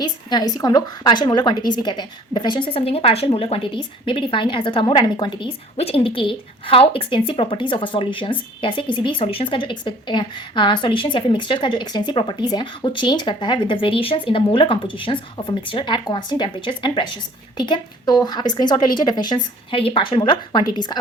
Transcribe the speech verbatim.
इस इसी को हम लोग पार्शियल मोलर क्वांटिटीज भी कहते हैं। डेफिनेशन से समझेंगे। Partial molar quantities may be defined as the thermodynamic quantities which indicate how extensive properties of a solutions, कैसे किसी भी सॉल्यूशंस का जो सॉल्यूशंस या फिर मिक्सचर्स का जो एक्सटेंसिव प्रॉपर्टीज है वो चेंज करता है with the variations in the molar compositions of a mixture at constant temperatures and pressures. ठीक है, तो आप स्क्रीनशॉट ले लीजिए। डेफिनेशंस है ये पार्शियल मोलर क्वांटिटीज का।